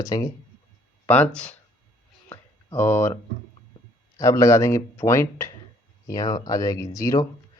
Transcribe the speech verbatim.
बचेंगे पाँच, और अब लगा देंगे पॉइंट, यहाँ आ जाएगी ज़ीरो।